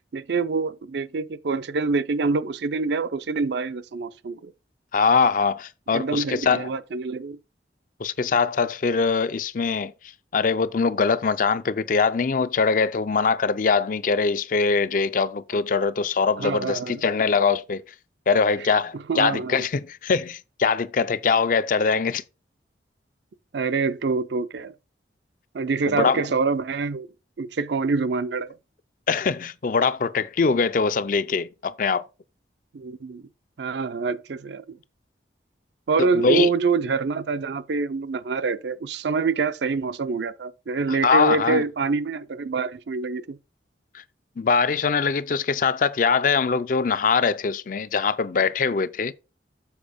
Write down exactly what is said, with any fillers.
देखिए वो, देखिए कि कोइंसिडेंस देखिए कि हम लोग उसी दिन गए और उसी दिन बारिश जैसा मौसम हुआ। हाँ हाँ। और एकदम उसके ठंडी साथ हवा चलने लगी। उसके साथ साथ फिर इसमें, अरे वो तुम लोग गलत मचान पे भी तो याद नहीं हो चढ़ गए थे, वो मना कर दिया आदमी, कह रहे इस पे जो है कि आप लोग क्यों चढ़ रहे हो, तो सौरभ हाँ हाँ जबरदस्ती हाँ चढ़ने लगा उस पे, कह रहे भाई क्या, क्या हाँ। दिक्कत है क्या दिक्कत है, क्या हो गया, चढ़ जाएंगे। अरे तो तो क्या, और जिस वो हिसाब बड़ा के सौरभ हैं, उनसे कौन ही जुबान लड़े। वो बड़ा प्रोटेक्टिव हो गए थे वो सब लेके अपने आप को। हम्म, हाँ हाँ अच्छे से यार। और तो वही। वो जो झरना था जहाँ पे हम लोग नहा रहे थे, उस समय भी क्या सही मौसम हो गया था, जैसे लेटे हाँ हुए थे हाँ। पानी में तो फिर बारिश होने लगी थी। बारिश होने लगी तो उसके साथ साथ याद है हम लोग जो नहा रहे थे उसमें जहां पे बैठे हुए थे,